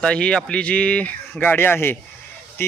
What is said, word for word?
आता ही आपली जी गाडी आहे ती